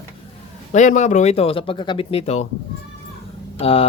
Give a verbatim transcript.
Ngayon mga bro, ito sa pagkakabit nito, uh,